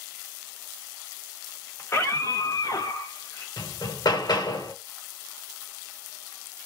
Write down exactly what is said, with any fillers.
(no speech)